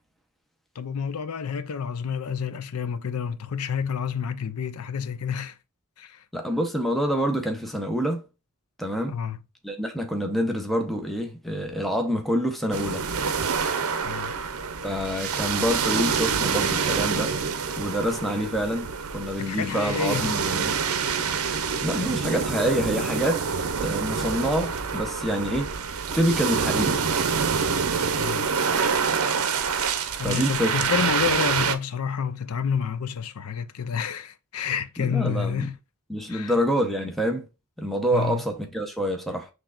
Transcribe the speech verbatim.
طب وموضوع بقى الهياكل العظمية بقى زي الأفلام وكده، ما بتاخدش هيكل عظمي معاك البيت أو حاجة زي كده؟ لا بص، الموضوع ده برضو كان في سنة أولى. تمام. اه. لأن احنا كنا بندرس برضو إيه آه، العظم كله في سنة أولى. أيوه. فكان برضو إيه شفنا برضو الكلام ده ودرسنا عليه فعلا. كنا دي حاجات بنجيب بقى العظم حقيقية؟ و... لا دي مش حاجات حقيقية، هي حاجات آه، مصنعة. بس يعني إيه تيبيكال الحقيقة. اه. يعني فدي انتوا الفكرة. بتفكروا الموضوع رعب بقى بصراحة، وبتتعاملوا مع جثث وحاجات كده. لا كان لا، مش للدرجات دي يعني، فاهم. الموضوع اه. أبسط من كده شوية بصراحة.